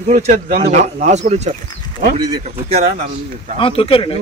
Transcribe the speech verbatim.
కూడా వచ్చారు దాని లాస్ట్ కూడా వచ్చారు తొక్కారా తొక్కారండి